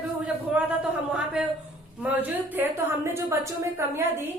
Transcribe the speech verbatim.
जब हुआ था तो हम वहाँ पे मौजूद थे, तो हमने जो बच्चों में कमियां दी